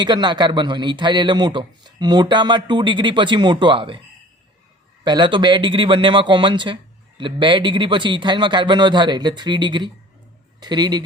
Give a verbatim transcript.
એક જ કાર્બન હોય ને ઇથાઇલ એટલે મોટો, મોટામાં ટુ ડિગ્રી પછી મોટો આવે. પહેલાં તો બે ડિગ્રી બંનેમાં કોમન છે એટલે બે ડિગ્રી પછી ઇથાઇલમાં કાર્બન વધારે એટલે થ્રી ડિગ્રી થ્રી ડિગ્રી